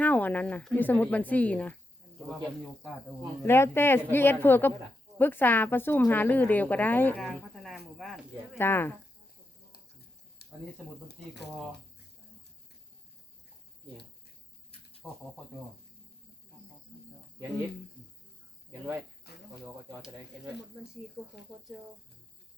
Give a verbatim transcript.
เฮาอันนั้นน่ะมีสมุดบัญชีนะแล้วแต่ยี่เอ็ดเผื่อก็ปรึกษาประชุมหารือเดียวก็ได้พัฒนาหมู่บ้านจ้าอันนี้สมุดบัญชีกเนี่ยพ่อขอขอจอเขียนนิดเขียนไว้ขอจอขอจอแสดงเขียนไว้สมุดบัญชีกขอขอจอ